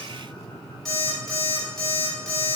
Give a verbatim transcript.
(no speech)